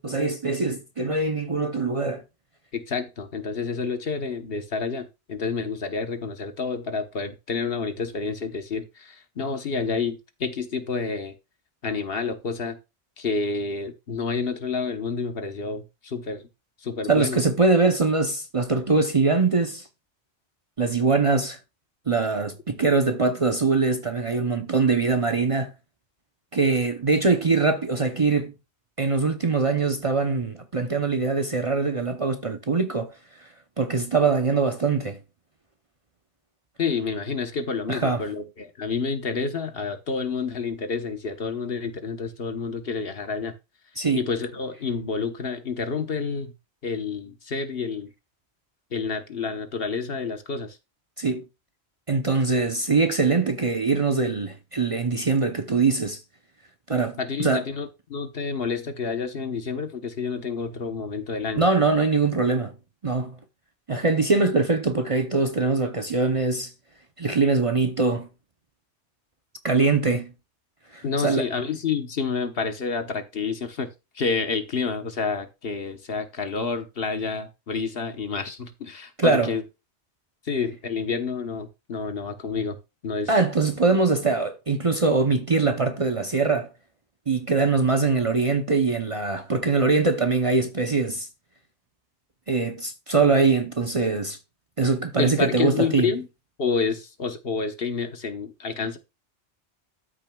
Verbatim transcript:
O sea, hay especies que no hay en ningún otro lugar. Exacto, entonces eso es lo chévere de estar allá. Entonces me gustaría reconocer todo para poder tener una bonita experiencia y decir, no, sí, allá hay X tipo de animal o cosa que no hay en otro lado del mundo y me pareció súper, O súper sea, los que bueno. se puede ver son las, las tortugas gigantes, las iguanas, los piqueros de patas azules, también hay un montón de vida marina, que de hecho hay que ir rápido, o sea, hay que ir, en los últimos años estaban planteando la idea de cerrar el Galápagos para el público, porque se estaba dañando bastante. Sí, me imagino, es que por lo mismo, Ajá, por lo que a mí me interesa, a todo el mundo le interesa, y si a todo el mundo le interesa, entonces todo el mundo quiere viajar allá. Y sí, pues eso involucra, interrumpe el, el ser y el, el nat- la naturaleza de las cosas. sí. Entonces, sí, excelente que irnos del, el- en diciembre que tú dices, para, ¿A ti, o a ti sea, no, no te molesta que haya sido en diciembre? Porque es que yo no tengo otro momento del año. no, no, no hay ningún problema, no. Ajá, en diciembre es perfecto porque ahí todos tenemos vacaciones, el clima es bonito, es caliente. O No, sea, sí, la- a mí sí, sí me parece atractivísimo que el clima, o sea, que sea calor, playa, brisa y mar. claro. Porque sí, el invierno no, no, no va conmigo. No Ah, es. entonces podemos hasta incluso omitir la parte de la sierra y quedarnos más en el oriente y en la... Porque en el oriente también hay especies, eh, solo ahí, entonces eso que ¿Y el parece que te parque es gusta a muy frío? ti. ¿O es, o, o es que ne- se alcanza?